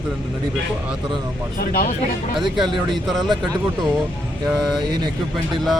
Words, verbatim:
ನಡಿಬೇಕು ಆ ಥರ ನಾವು ಮಾಡ್ತೀವಿ. ಅದಕ್ಕೆ ಅಲ್ಲಿ ನೋಡಿ ಈ ಥರ ಎಲ್ಲ ಕಟ್ಬಿಟ್ಟು ಏನು ಎಕ್ವಿಪ್ಮೆಂಟ್ ಇಲ್ಲ,